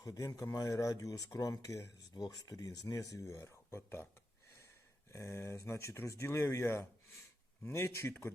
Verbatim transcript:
Сходинка має радіус кромки з двох сторін, знизу і вверх. Отак. Е, значить, розділив я не чітко